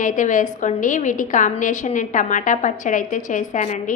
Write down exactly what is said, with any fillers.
అయితే వేసుకోండి. వీటి కాంబినేషన్ నేను టమాటా పచ్చడి అయితే చేశానండి.